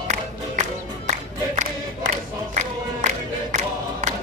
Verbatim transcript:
(no speech)